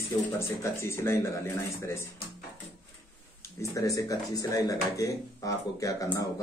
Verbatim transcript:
इसके ऊपर से कच्ची सिलाई लगा लेना इस तरह से। इस तरह से कच्ची सिलाई लगा के आपको क्या करना होगा,